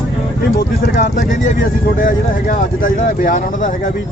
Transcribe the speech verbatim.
ਇਹ ਮੋਦੀ ਸਰਕਾਰ ਤਾਂ ਕਹਿੰਦੀ ਹੈ ਵੀ ਅਸੀਂ ਤੁਹਾਡਾ ਜਿਹੜਾ ਹੈਗਾ ਅੱਜ ਦਾ ਜਿਹੜਾ ਬਿਆਨ ਉਹਨਾਂ ਦਾ ਹੈਗਾ ਵੀ